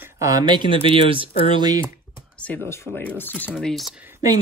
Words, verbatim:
Uh, making the videos early. Save those for later. Let's do some of these. Making